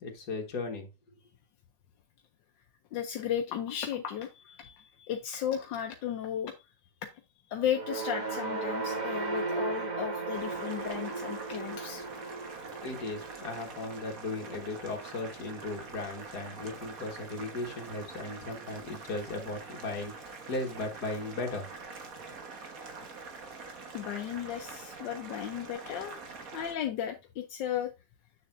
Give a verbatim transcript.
It's a journey. That's a great initiative. It's so hard to know where to start sometimes uh, with all of the different brands and claims. It is. I have found that doing a bit of search into brands and looking for certification helps, and sometimes it's just about buying less but buying better. Buying less but buying better? I like that. It's a